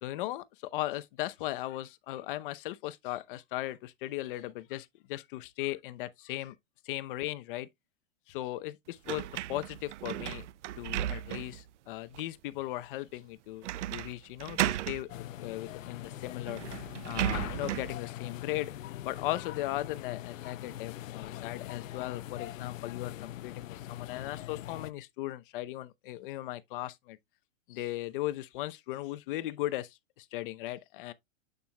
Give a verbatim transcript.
So you know, so all, that's why I was I, I myself was start I started to study a little bit, just just to stay in that same same range, right? So it, it was a positive for me to at least uh, these people were helping me to to reach, you know, to stay uh, with, in the similar, uh, you know, getting the same grade. But also there are the ne- negative uh, side as well. For example, you are competing with someone, and I saw so many students, right? Even even my classmate, they there was this one student who was very good at s- studying, right?